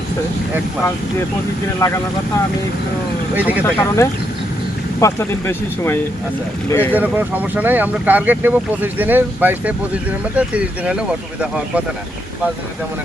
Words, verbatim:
এক মাস যে পঁচিশ দিনে লাগানোর কথা আমি একটু কারণে পাঁচটা দিন বেশি সময়। আচ্ছা, এর জন্য কোনো সমস্যা নাই। আমরা টার্গেট নেব পঁচিশ দিনের, বাইশ থেকে পঁচিশ দিনের মধ্যে, তিরিশ দিন হলে অসুবিধা হওয়ার কথা না। পাঁচ দিনে তেমন